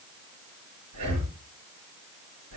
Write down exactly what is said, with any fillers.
(no speech)